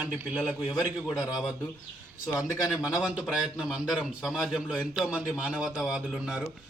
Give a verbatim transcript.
అలాంటి పిల్లలకు ఎవరికి కూడా రావద్దు. సో అందుకనే మన వంతు ప్రయత్నం అందరం, సమాజంలో ఎంతోమంది మానవతావాదులు ఉన్నారు,